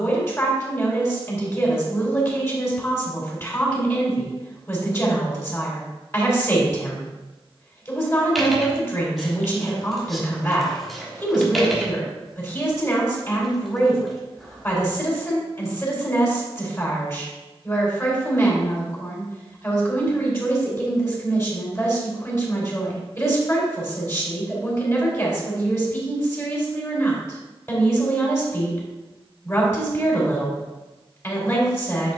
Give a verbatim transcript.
Avoid attracting notice and to give as little occasion as possible for talk and envy was the general desire. I have saved him. It was not another of the dreams in which he had often come back. He was really cured, but he is denounced, and bravely, by the citizen and citizeness Defarge. You are a frightful man, Malicorne. I was going to rejoice at getting this commission, and thus you quench my joy. It is frightful, said she, that one can never guess whether you are speaking seriously or not. Uneasily on his feet, rubbed his beard a little, and at length said,